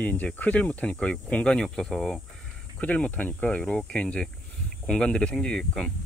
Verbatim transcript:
이제 크질 못하니까 공간이 없어서 크질 못하니까 이렇게 이제 공간들이 생기게끔